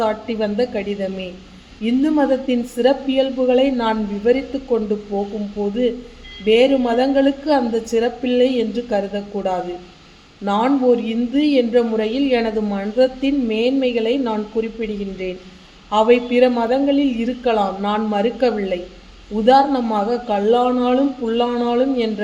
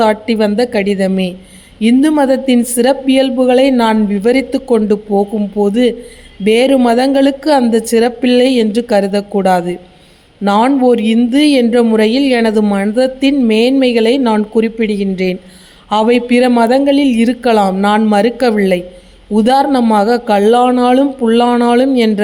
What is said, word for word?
காட்டி வந்த கடிதமே. இந்து மதத்தின் சிறப்பியல்புகளை நான் விவரித்து கொண்டு போகும்போது வேறு மதங்களுக்கு அந்த சிறப்பில்லை என்று கருதக்கூடாது. நான் ஓர் இந்து என்ற முறையில் எனது மதத்தின் மேன்மைகளை நான் குறிப்பிடுகின்றேன். அவை பிற மதங்களில் இருக்கலாம், நான் மறுக்கவில்லை. உதாரணமாக கல்லானாலும் புல்லானாலும் என்ற